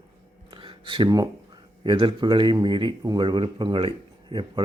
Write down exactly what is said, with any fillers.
சிம்மம், எதிர்ப்புகளையும் மீறி உங்கள் விருப்பங்களை எப்பொழுதும்